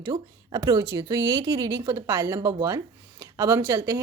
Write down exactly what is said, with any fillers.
To approach you. तो यही थी reading for the pile number one. अब हम चलते हैं